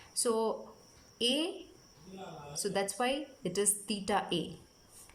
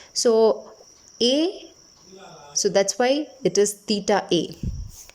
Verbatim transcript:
So A, so that's why it is theta A.